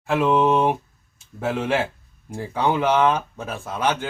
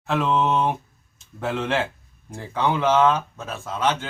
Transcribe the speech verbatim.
Hello, Belule, Nikaula, but as Alaje.